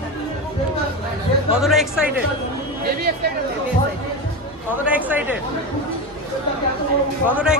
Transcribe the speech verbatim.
কতটা excited? Heavy excited. কতটা excited? কতটা